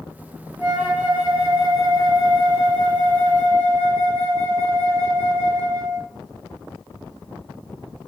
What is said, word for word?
(no speech)